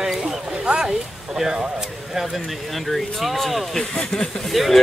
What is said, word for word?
Hi. Hi. Yeah, having the under eighteens in the pit.